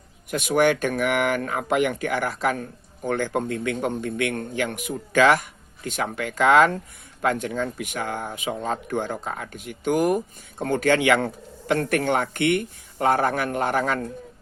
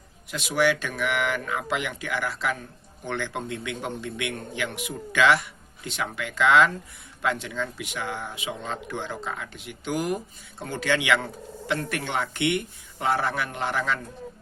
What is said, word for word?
sesuai dengan apa yang diarahkan oleh pembimbing-pembimbing yang sudah disampaikan. Panjenengan bisa sholat dua rakaat di situ. Kemudian yang penting lagi, larangan-larangan